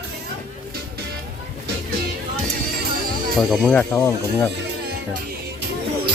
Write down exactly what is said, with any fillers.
คอยกับเมือกเขาคอยกับเมือก